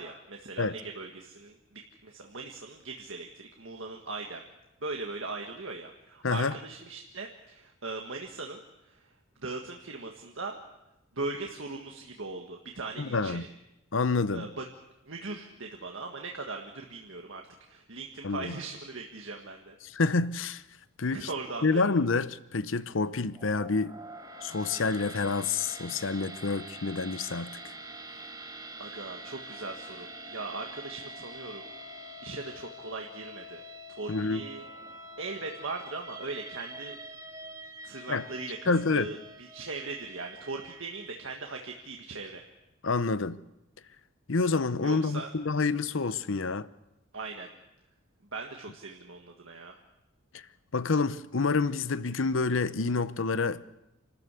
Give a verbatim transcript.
ya mesela evet. Ege bölgesinin, mesela Manisa'nın Gediz Elektrik, Muğla'nın Aydem. Böyle böyle ayrılıyor ya. Hı-hı. Arkadaşım işte Manisa'nın dağıtım firmasında bölge sorumlusu gibi oldu. Bir tane ilçe. Anladım. Bak, müdür dedi bana ama ne kadar müdür bilmiyorum artık. LinkedIn paylaşımını bekleyeceğim ben de. Büyük şey var mıdır? Peki torpil veya bir sosyal referans, sosyal network ne denirse artık. Aga çok güzel soru. Ya arkadaşımı tanıyorum. İşe de çok kolay girmedi. Torpili hmm. elbet vardır ama öyle kendi tırnaklarıyla evet, kıstığı evet, evet. bir çevredir yani. Torpil demeyeyim de kendi hak ettiği bir çevre. Anladım. İyi o zaman onun Yoksa... da hakkında hayırlısı olsun ya. Aynen. Ben de çok sevindim onun adına ya. Bakalım umarım biz de bir gün böyle iyi noktalara